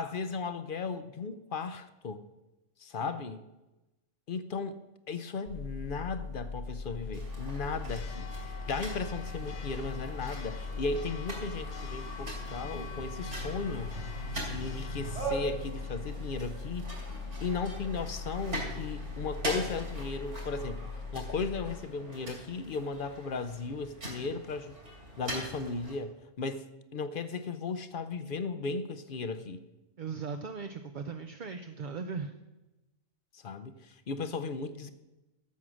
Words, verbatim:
às vezes é um aluguel de um quarto, sabe? Então, isso é nada para uma pessoa viver. Nada. Dá a impressão de ser muito dinheiro, mas não é nada. E aí tem muita gente que vem de Portugal com esse sonho de enriquecer aqui, de fazer dinheiro aqui, e não tem noção que uma coisa é o dinheiro, por exemplo, uma coisa é eu receber um dinheiro aqui e eu mandar para o Brasil esse dinheiro para ajudar a minha família, mas não quer dizer que eu vou estar vivendo bem com esse dinheiro aqui. Exatamente, é completamente diferente, não tem nada a ver. Sabe? E o pessoal vem muito